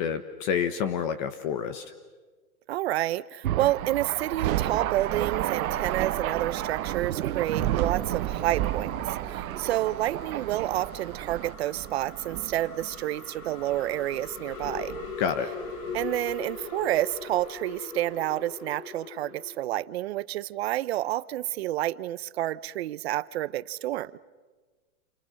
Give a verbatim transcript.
uh, say somewhere like a forest. All right. Well, in a city, tall buildings, antennas, and other structures create lots of high points. So lightning will often target those spots instead of the streets or the lower areas nearby. Got it. And then in forests, tall trees stand out as natural targets for lightning, which is why you'll often see lightning scarred trees after a big storm.